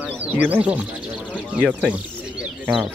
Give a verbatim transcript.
You get mig om? Ge ting. Ja.